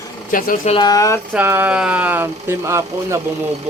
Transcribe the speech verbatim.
Siya sa lahat sa Team Apo na bumubuo